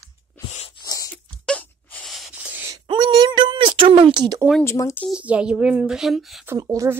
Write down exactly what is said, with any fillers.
We named him Mister Monkey, the orange monkey. Yeah, you remember him from older videos?